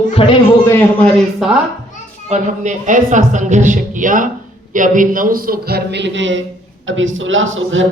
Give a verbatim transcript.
खड़े हो गए हमारे साथ और हमने ऐसा संघर्ष किया कि अभी नौ सौ घर मिल गए, अभी सोलह सौ घर